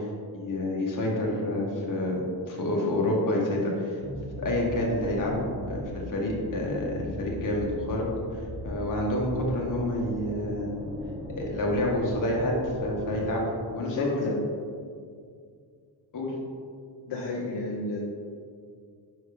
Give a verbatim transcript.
ي يسيطر في في في أوروبا، يسيطر في أيًا كان اللي هيلعبه، آآ فالفريق آآ الفريق جامد وخارق، آآ وعندهم القدرة إن هم ي آآ لو لعبوا قصاد أي حد ف فهيتعبوا، وأنا شايف كده. بالضبط. قُل. ده حقيقي ال